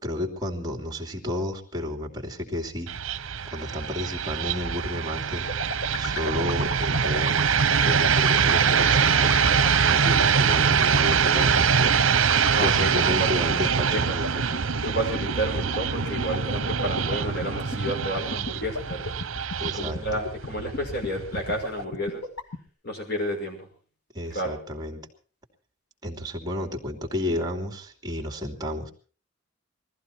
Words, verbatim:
Creo que cuando, no sé si todos, pero me parece que sí, cuando están participando en el Burger Master, solo entregan pues, la hamburguesa que les presenta, no tienen como ninguna otra opción, o simplemente van despachando. Eso pasa en interno, porque igual están preparando de manera masiva todas las hamburguesas. Es como, la, es como la especialidad, la casa en hamburguesas, no se pierde de tiempo. Exactamente. Claro. Entonces, bueno, te cuento que llegamos y nos sentamos.